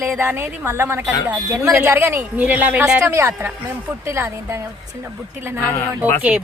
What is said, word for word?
లేదా అనేది మళ్ళీ మనకు అది జన్మలు జరగని కష్టం యాత్ర. మేము పుట్టిలా చిన్న బుట్టిల నాడే